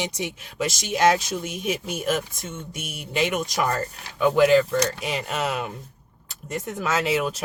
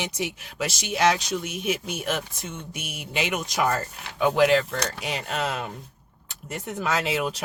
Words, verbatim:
but she actually hit me up to the natal chart or whatever. And um, this is my natal chart.